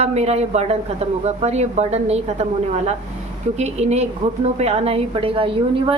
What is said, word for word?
अब मेरा ये बर्डन ख़त्म होगा, पर ये बर्डन नहीं ख़त्म होने वाला, क्योंकि इन्हें घुटनों पे आना ही पड़ेगा। यूनिवर्स